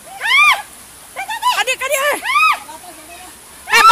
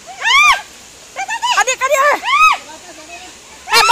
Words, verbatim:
Adik, adik.